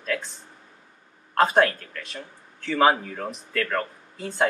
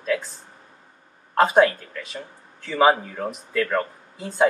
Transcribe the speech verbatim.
Next, after integration, human neurons develop inside